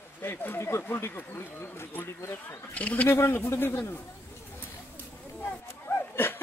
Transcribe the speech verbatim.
এই ফুলটি কই ফুলটি কই ফুলটি ফুলটি করে ফুলটি নিয়ে পড়েন ফুলটি নিয়ে পড়েন